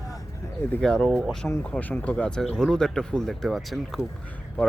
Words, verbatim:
এদিকে আরও অসংখ্য অসংখ্য গাছ, হলুদ একটা ফুল দেখতে পাচ্ছেন, খুব